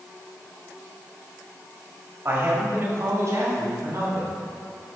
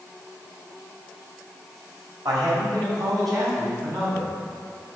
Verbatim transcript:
I hadn't been to call Jacqueline for nothing.